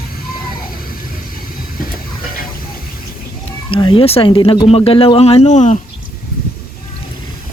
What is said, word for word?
Ayos ah, hindi na gumagalaw ang ano ah.